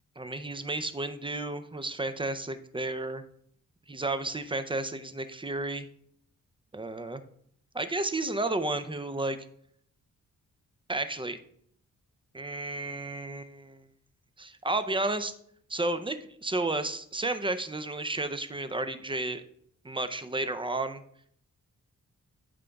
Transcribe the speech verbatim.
I mean, he's Mace Windu was fantastic there. He's obviously fantastic as Nick Fury. Uh, I guess he's another one who, like, actually, mm, I'll be honest. So Nick, so uh, Sam Jackson doesn't really share the screen with R D J much later on.